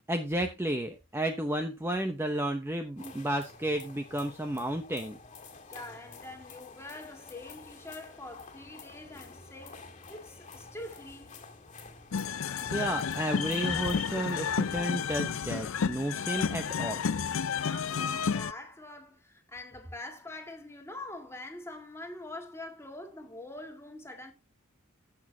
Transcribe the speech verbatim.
Exactly. At one point, the laundry basket becomes a mountain. Yeah, and then you wear the same t-shirt for three days and say it's still clean. Yeah, every hostel student does that. No shame at all. That's what. And the best part is, you know, when someone wash their clothes, the whole room suddenly